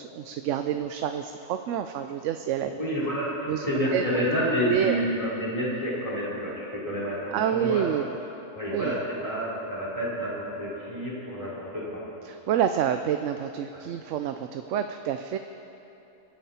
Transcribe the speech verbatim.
on se gardait nos chats réciproquement. Enfin, je veux dire, si elle avait Oui, voilà, besoin c'est bien d'aide, c'est on raisonnable et s'aidait, heu tu enfin, tu es bien fait quand même, quoi. Tu fais quand même Ah attention, heu, oui, oui, voilà, oui. c'est pas ça va pas être n'importe qui pour n'importe quoi. Voilà, ça va pas être n'importe qui pour n'importe quoi, tout à fait.